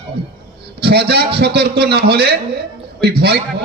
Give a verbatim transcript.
সজাগ সতর্ক না হলে ওই ভয়